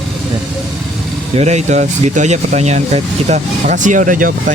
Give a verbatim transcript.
Ya. Yaudah itu segitu aja pertanyaan kita. Makasih ya udah jawab pertanyaan.